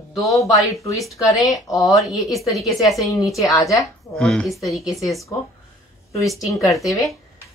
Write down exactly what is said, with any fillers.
दो बारी ट्विस्ट करें और ये इस तरीके से ऐसे ही नीचे आ जाए और इस तरीके से इसको ट्विस्टिंग करते हुए